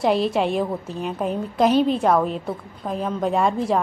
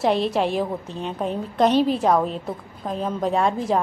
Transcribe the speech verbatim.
चाहिए चाहिए होती हैं। कहीं भी कहीं भी जाओ, ये तो कहीं हम बाज़ार भी जा